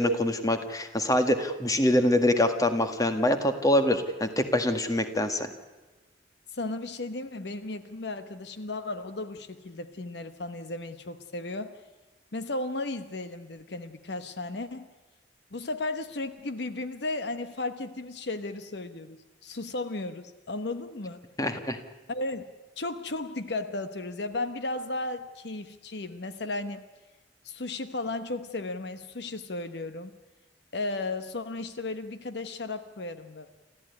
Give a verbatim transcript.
konuşmak, yani sadece düşüncelerini de direkt aktarmak falan baya tatlı olabilir. Yani tek başına düşünmektense. Sana bir şey diyeyim mi? Benim yakın bir arkadaşım daha var. O da bu şekilde filmleri falan izlemeyi çok seviyor. Mesela onları izleyelim dedik hani birkaç tane. Bu sefer de sürekli birbirimize hani fark ettiğimiz şeyleri söylüyoruz. Susamıyoruz. Anladın mı? Hani çok çok dikkatli atıyoruz. Ya ben biraz daha keyifçiyim. Mesela hani sushi falan çok seviyorum. Hani sushi söylüyorum. Ee, sonra işte böyle bir kadeh şarap koyarım böyle.